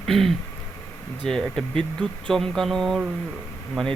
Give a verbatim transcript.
যে একটা বিদ্যুৎ চমকানোর মানে